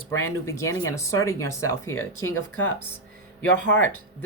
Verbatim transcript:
brand new beginning and asserting yourself here. King of Cups. Your heart.